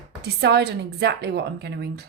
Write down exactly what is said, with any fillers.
decide on exactly what I'm going to include.